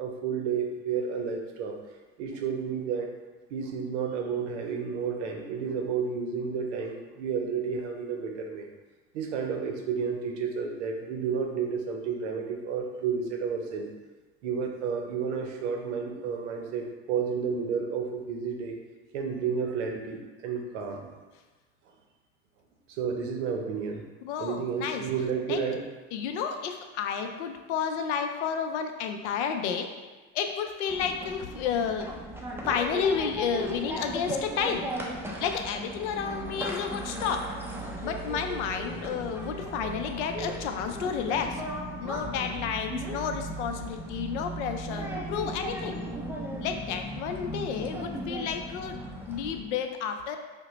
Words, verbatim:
a full day where a life stop. It showed me that peace is not about having more time, it is about using the time we already have in a better way. This kind of experience teaches us that we do not need something dramatic or to reset ourselves. Even, uh, even a short mind, uh, mindset pause in the middle of a busy day can bring a clarity and calm. So, this is my opinion. Anything Whoa, else nice. you would like to add? Like, you know, if I could pause a life for one entire day, it would feel like uh, finally win, uh, winning against a time. Like everything around me is, would stop. But my mind uh, would finally get a chance to relax. No deadlines, no responsibility, no pressure to prove anything. Like that one day would feel like a deep breath after